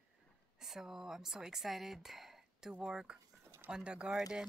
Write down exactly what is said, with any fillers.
So I'm so excited to work on the garden.